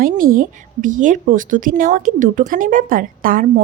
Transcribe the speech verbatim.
নিয়ে বিয়ের প্রস্তুতি নেওয়া কি দুটোখানি ব্যাপার? তার